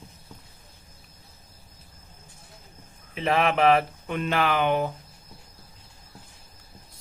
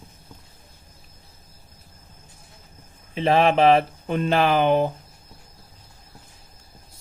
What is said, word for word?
Allahabad, Unnao,